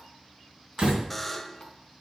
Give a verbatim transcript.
(no speech)